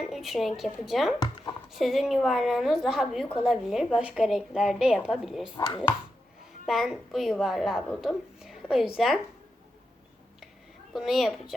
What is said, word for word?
üç renk yapacağım. Sizin yuvarlağınız daha büyük olabilir. Başka renklerde yapabilirsiniz. Ben bu yuvarlağı buldum. O yüzden bunu yapacağım.